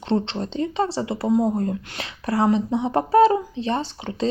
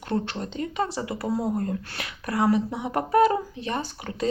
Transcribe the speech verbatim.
скручувати. І так, за допомогою пергаментного паперу я скрутила